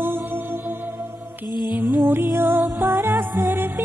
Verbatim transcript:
que murió para servir.